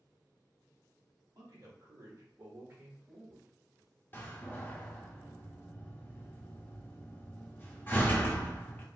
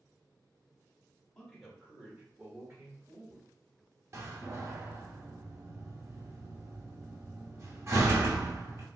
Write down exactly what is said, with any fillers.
Mounting up courage, Bobo came forward.